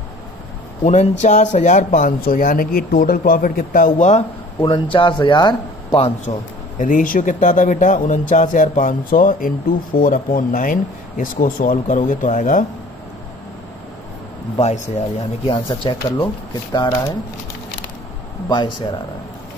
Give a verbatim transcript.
उनचास हजार पाँच सौ, यानी कि टोटल प्रॉफिट कितना हुआ उनचास हजार पाँच सौ। रेशियो कितना था बेटा उनचास हजार पाँच सौ इंटू फोर अपॉन नाइन, इसको सॉल्व करोगे तो आएगा बाईस हजार, यानी कि आंसर चेक कर लो कितना आ रहा है, बाईस हजार आ रहा है।